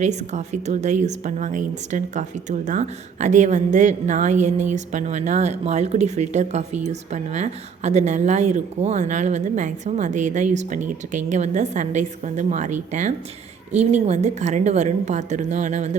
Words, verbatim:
Rice coffee தூள் தான் use பண்ணுவாங்க, இன்ஸ்டன்ட் காஃபி தூள் தான். அதே வந்து நான் என்ன யூஸ் பண்ணுவேன்னா மால்குடி ஃபில்டர் காஃபி யூஸ் பண்ணுவேன், அது நல்லா இருக்கும். அதனால் வந்து மேக்ஸிமம் அதே தான் யூஸ் பண்ணிக்கிட்டு இருக்கேன். இங்கே வந்து சன்ரைஸ்க்கு வந்து மாறிட்டேன். ஈவினிங் வந்து கரண்ட் வரும்னு பார்த்துருந்தோம், ஆனால் வந்து